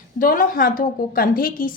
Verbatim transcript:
दोनों हाथों को कंधे की